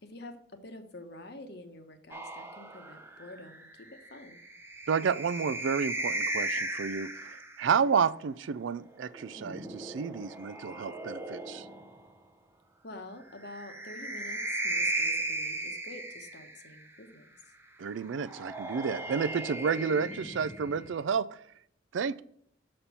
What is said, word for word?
If you have a bit of variety in your workouts, that can prevent boredom. Keep it fun. So I got one more very important question for you. How often should one exercise to see these mental health benefits? Well, about thirty minutes most days of the week is great to start seeing improvements. thirty minutes, I can do that. Benefits of regular exercise for mental health. Thank